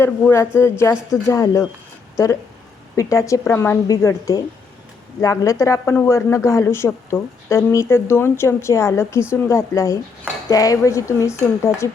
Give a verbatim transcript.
जर गुळाचं जास्त झालं तर पिठाचे प्रमाण बिघडते. लागलं तर आपण वरनं घालू शकतो. तर मी इथं दोन चमचे आलं खिसून घातलं आहे. त्याऐवजी तुम्ही सुंठाची